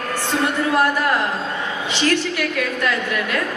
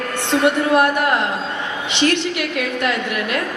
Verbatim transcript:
ಸುಮಧುರವಾದ ಶೀರ್ಷಿಕೆ ಕೇಳ್ತಾ ಇದ್ರೇನೆ